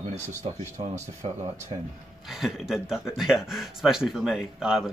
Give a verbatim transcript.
minutes of stoppage time must have felt like ten. It did, yeah, especially for me. I haven't